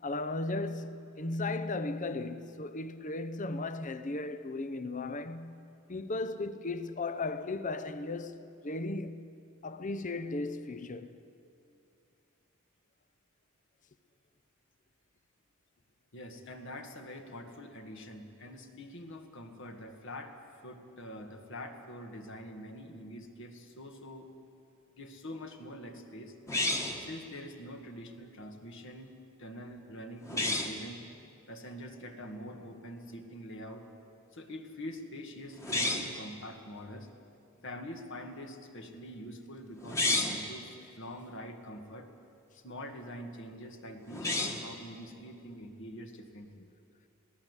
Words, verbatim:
Allow users inside the vehicle eat, so it creates a much healthier touring environment. People with kids or elderly passengers really appreciate this feature. Yes, and that's a very thoughtful addition. And speaking of comfort, the flat foot, uh, the flat floor design in many E Vs gives so so gives so much more leg space. Since there is no traditional transmission tunnel running through the cabin, passengers get a more open seating layout, so it feels spacious compared to compact models. Families find this especially useful because it improves long ride comfort. Small design changes like these show how E Vs rethink interiors differently.